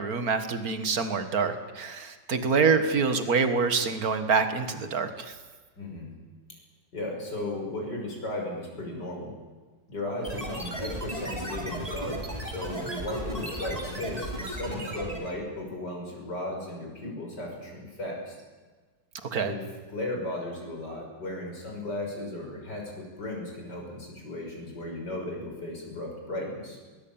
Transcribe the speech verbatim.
room after being somewhere dark. The glare feels way worse than going back into the dark. Yeah, so what you're describing is pretty normal. Your eyes become extra sensitive in the dark, so when you walk through a bright space, the sudden flood of light overwhelms your rods and your pupils have to shrink fast. Okay. If glare bothers you a lot, wearing sunglasses or hats with brims can help in situations where you know that you'll face abrupt brightness.